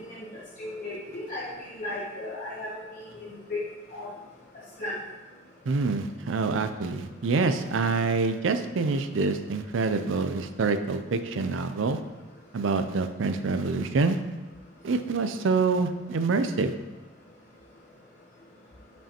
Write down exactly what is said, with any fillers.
Interesting lately. I feel like uh, I have been in a bit of a slump. Hmm. Oh, actually, yes. I just finished this incredible historical fiction novel about the French Revolution. It was so immersive.